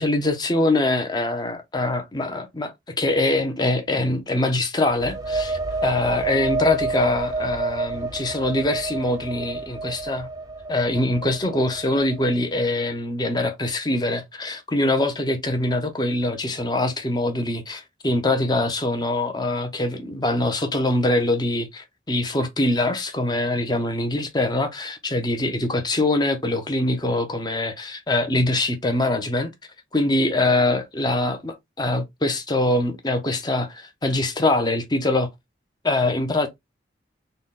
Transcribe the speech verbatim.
Specializzazione, ehm, ehm, ma ma che è è è è magistrale, ehm, e in pratica, ehm, ci sono diversi moduli in questa ehm, in in questo corso e uno di quelli è, mhmm, di andare a prescrivere. Quindi una volta che hai terminato quello, ci sono altri moduli che in pratica sono, ehm, che v vanno sotto l'ombrello di di Four Pillars, come li chiamano in Inghilterra, cioè di di educazione, quello clinico come, ehm, leadership e management. Quindi eh, la- ma- eh, questo, eh, questa magistrale, il titolo eh, in pratica